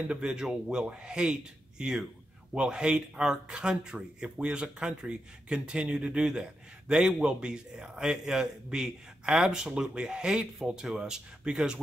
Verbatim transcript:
individual will hate you, will hate our country if we as a country continue to do that. They will be, uh, be absolutely hateful to us because we